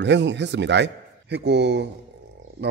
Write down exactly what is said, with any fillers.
했, 했습니다. 했고